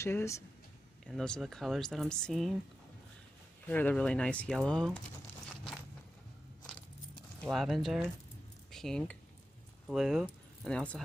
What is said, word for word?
and those are the colors that I'm seeing. Here are the really nice yellow, lavender, pink, blue, and they also have